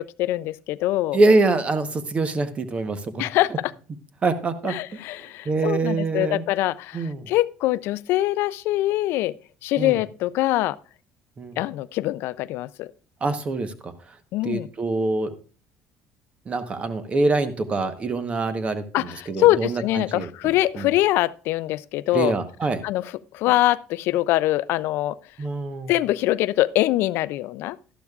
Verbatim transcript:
着てるんですけど。いやいや、あの、卒業しなくていいと思います、そこは。へそうなんです。だえ。から、うん。結構女性らしいシルエうん。ットが、うん。あの、気分が上がります。あ、そうですか。で、えっうん。となんか、あの、エーラインとか色んなあれがあるって言あ、うんですけど、どんなそうですね、なんか感じのフレフうん。レアって言うんですけど、フレア、はい。あの、ふふわっと広がる、あの、うーん。全部広げると円になるような